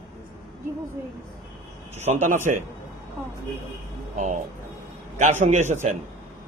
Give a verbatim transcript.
সন্তান আছে? ও, কার সঙ্গে এসেছেন?